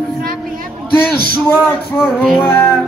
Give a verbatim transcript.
This world for a while.